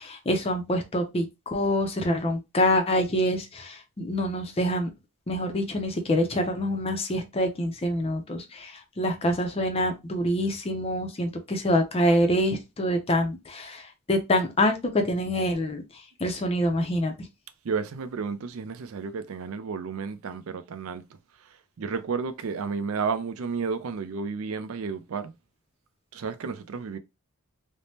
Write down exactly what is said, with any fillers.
Eso han puesto picos, cerraron calles, no nos dejan, mejor dicho, ni siquiera echarnos una siesta de quince minutos. Las casas suenan durísimo, siento que se va a caer esto de tan, de tan alto que tienen el, el sonido, imagínate. Yo a veces me pregunto si es necesario que tengan el volumen tan pero tan alto. Yo recuerdo que a mí me daba mucho miedo cuando yo vivía en Valledupar. Tú sabes que nosotros vivimos